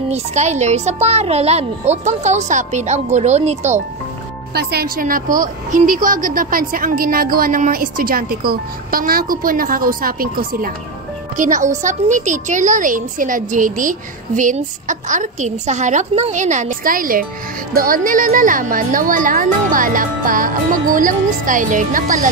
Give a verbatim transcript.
ni Skyler sa paaralan upang kausapin ang guro nito. Pasensya na po, hindi ko agad napansin ang ginagawa ng mga estudyante ko. Pangako po nakakausapin ko sila. Kinausap ni Teacher Lorraine sina J D, Vince at Arkin sa harap ng ina ni Skyler. Doon nila nalaman na wala nang balak pa ang magulang ni Skyler na pala